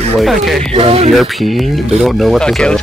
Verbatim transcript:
like, okay. when I'm E R Ping, they don't know what okay, those are.